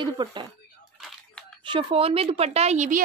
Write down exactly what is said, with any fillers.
दुपट्टा chiffon में दुपट्टा, ये भी